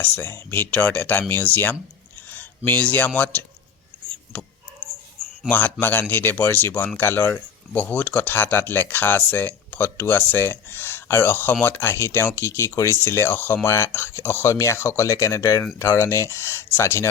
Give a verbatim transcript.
আছে ভিতৰত এটা মিউজিয়াম মিউজিয়ামত মহাত্মা গান্ধী দেৱৰ জীৱনকালৰ বহুত কথা তাত লেখা আছে ফটো আছে আৰু অসমত আহি তেওঁ কি কি কৰিছিলে অসমীয়া অসমীয়াসকলে কেনেদৰে ধৰণে স্বাধীনতা